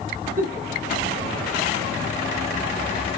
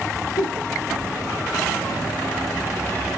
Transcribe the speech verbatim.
(no speech)